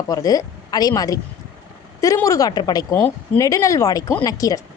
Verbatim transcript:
போகிறது அதே மாதிரி திருமுருகாற்றுப்படைக்கும் நெடுநல்வாடைக்கும் நக்கீரர்.